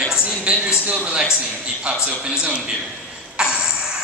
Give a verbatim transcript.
See, Bender's still relaxing. He pops open his own beer.